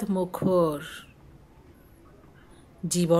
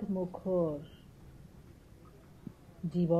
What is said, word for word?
মুখর জীবন